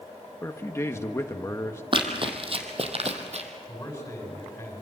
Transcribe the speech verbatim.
For a few days, the width of murderers.